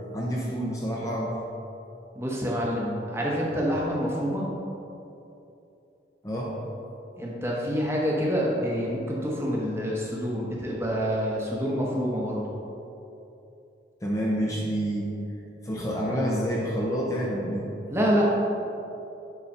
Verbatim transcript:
عندي فضول بصراحة أعرف. بص يا معلم، عارف انت اللحمه المفرومه؟ أه. انت في حاجه كده ب- ممكن تفرم ال- الصدور، بتبقى صدور مفرومه برضو. تمام ماشي. في الخ... أعملها إزاي، بخلاط يعني ولا إيه؟ لا لا،